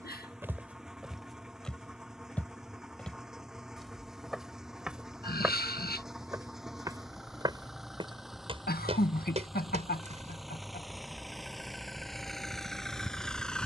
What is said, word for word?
Oh my God.